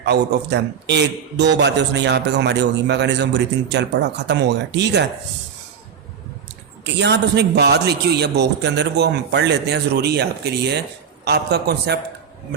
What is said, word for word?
Out of them. एक दो बातें उसने यहाँ पे हमारी होगी, मैकेनिज्म ब्रीथिंग चल पड़ा, ख़त्म हो गया। ठीक है, कि यहाँ पे उसने एक बात लिखी हुई है बॉक्स के अंदर, वो हम पढ़ लेते हैं, ज़रूरी है आपके लिए। आपका कॉन्सेप्ट